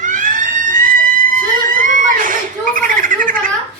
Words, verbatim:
Sir, तुम्ही मला Q करा क्यू करा